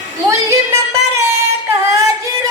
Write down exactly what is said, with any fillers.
मूल्य नंबर